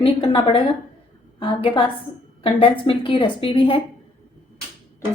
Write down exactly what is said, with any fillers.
नहीं करना पड़ेगा। आपके पास कंडेंस मिल्क की रेसिपी भी है।